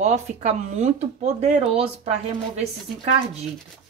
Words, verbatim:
Ó, fica muito poderoso para remover esses encardidos.